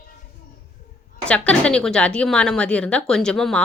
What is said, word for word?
சக்கரை தண்ணி கொஞ்சம் அதிகமான மாதிரி இருந்தால் கொஞ்சமாக மா